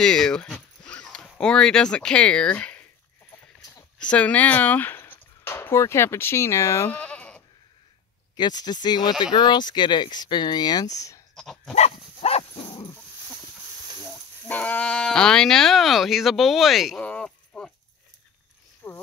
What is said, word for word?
do, or he doesn't care. So now poor Cappuccino gets to see what the girls get to experience. I know, he's a boy.